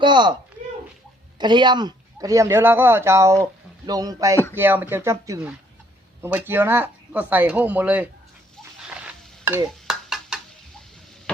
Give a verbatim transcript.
ก็กระเทียมกระเทียมเดี๋ยวเราก็จะเอาลงไปเจียวมาเจียวจ้ำจึงลงไปเจียวนะก็ใส่โห่หมดเลยโอเค